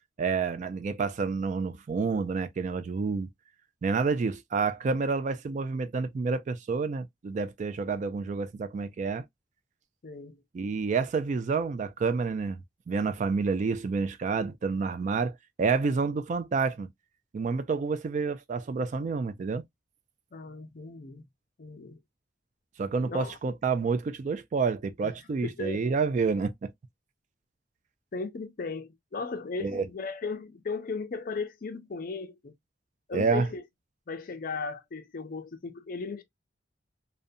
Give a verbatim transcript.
É, na- ninguém passando no, no fundo, né? Aquele negócio de uh, nem nada disso. A câmera ela vai se movimentando em primeira pessoa, né? Tu deve ter jogado algum jogo assim, sabe como é que é? Sim. E essa visão da câmera, né? Vendo a família ali, subindo a escada, entrando no armário, é a visão do fantasma. Em momento algum você vê assombração nenhuma, entendeu? Ah, entendi. Entendi. Só que eu não posso te Não, contar muito que eu te dou spoiler, tem plot twist, aí já viu, né? sempre tem. Nossa, esse, É, é, tem, um- tem um filme que é parecido com esse. Eu não sei é. se vai chegar a ser seu gosto assim, porque ele